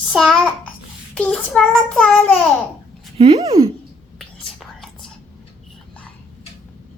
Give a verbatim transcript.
pitch পালাচ্ছে আমাদের হুম pitch পালাচ্ছে